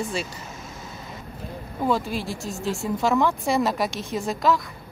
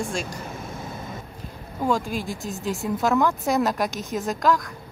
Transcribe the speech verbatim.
язык. Вот видите, здесь информация, на каких языках